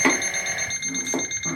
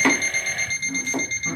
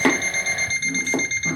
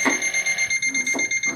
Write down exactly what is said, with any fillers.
(no speech)